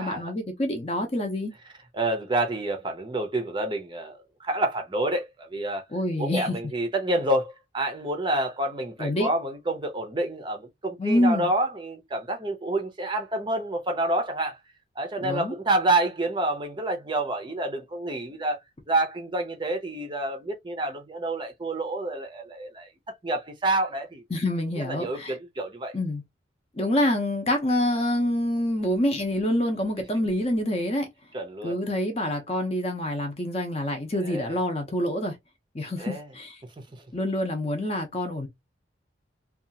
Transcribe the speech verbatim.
bạn nói về cái quyết định đó thì là gì? Ờ, thực ra thì, ờ, phản ứng đầu tiên của gia đình, ờ, khá là phản đối đấy, bởi vì, à, bố Ôi! mẹ mình thì tất nhiên rồi, ai cũng muốn là con mình phải Ổn định. có một cái công việc ổn định ở một công ty nào Ừm, đó thì cảm giác như phụ huynh sẽ an tâm hơn một phần nào đó chẳng hạn. Đấy, cho nên là đúng, cũng tham gia ý kiến vào mình rất là nhiều, bảo ý là "Đừng có nghỉ, bây giờ ra kinh doanh như thế thì là biết như nào được, nhỡ đâu lại thua lỗ rồi lại lại lại thất nghiệp thì sao?" Đấy, thì mình cũng rất là hiểu. nhiều ý kiến kiểu như vậy. Ừm. Đúng là các, ơ, bố mẹ thì luôn luôn có một cái tâm lý là như thế đấy. Chuẩn luôn. Cứ thấy bảo là con đi ra ngoài làm kinh doanh là lại chưa gì đã Đấy, lo là thua lỗ rồi, kiểu, thế luôn luôn là muốn là con ổn